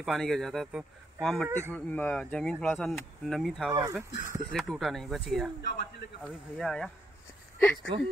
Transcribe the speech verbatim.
पानी गिर जाता है। तो वहाँ मट्टी ज़मीन थोड़ा सा नमी था वहाँ पे, इसलिए टूटा नहीं, बच गया। अभी भैया आया इसको